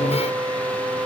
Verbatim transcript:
(no speech)